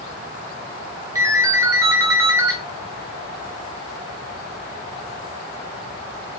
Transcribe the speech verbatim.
(no speech)